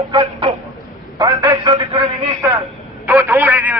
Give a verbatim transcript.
Kad zbog pandečnog i ministra do uredima